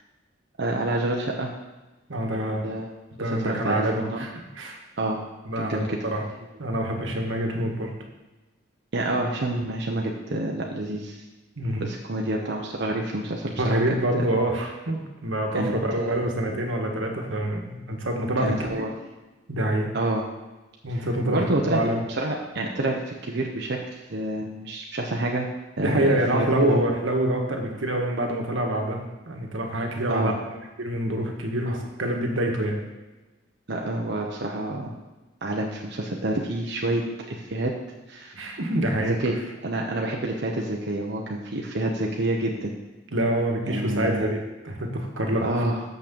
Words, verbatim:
آه، على أشغال شقة. عندك آه، ده مسلسل ده كان بتاع عادل عادل. رمضان. اه، ده كان جامد عادل جدا. بصراحة. أنا بحب هشام ماجد موت برضه. يعني اه هشام هشام ماجد، آه، لا لذيذ. بس مم. الكوميديا بتاع مصطفى غريب في المسلسل بصراحة غريب كانت برضه آه، اه. ما طفرة كانت بقاله بقاله سنتين ولا ثلاثة، فمن ساعة ما طلع في كانت الكبير. حوار. ده حقيقة. اه، من ساعة ما طلع في وبرضه هو الكبير طلع وعالمي. بصراحة، يعني طلع في الكبير بشكل آه، مش مش أحسن حاجة. دي حقيقة، آه، يعني هو في حلو، هو حلو أكتر بكتير أوي من بعد ما طلع بعدها، يعني طلع في حاجات كتير أوي اه أحلى بكتير من دوره في الكبير، بس كانت دي بدايته يعني. لا هو بصراحة عالمي في المسلسل ده، فيه شوية إفيهات ده حقيقة. ذكية. أنا أنا بحب الإفيهات الذكية، وهو كان فيه إفيهات ذكية جدا لا هو ما بتجيش في ساعتها، يعني. دي تحتاج تفكر لها. آه